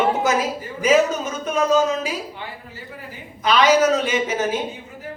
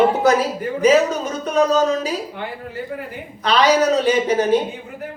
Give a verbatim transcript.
ఒప్పుకొని దేవుడు మృతులలో నుండి ఆయనను లేపెనని ఆయనను లేపెనని